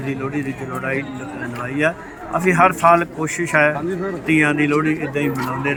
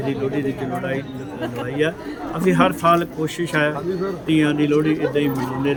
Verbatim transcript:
ਦੀ ਲੋਹੜੀ ਦੀ ਚਲੋ ਲੜਾਈ ਲਵਾਈ ਆ। ਅਸੀਂ ਹਰ ਸਾਲ ਕੋਸ਼ਿਸ਼ ਹੈ ਧੀਆਂ ਦੀ ਲੋਹੜੀ ਇੱਦਾਂ ਹੀ ਮਨਾਉਂਦੇ